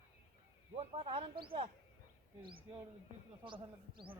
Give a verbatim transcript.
दोन पाच आनंद तुमच्या. ते जेवढं तिथलं सोडा सांगितलं तिथलं सोडा.